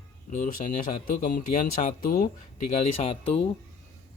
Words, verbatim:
lurusannya satu, kemudian satu dikali satu